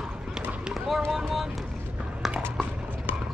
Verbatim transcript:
four one one.